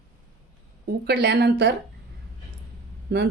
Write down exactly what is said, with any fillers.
उकळल्यानंतर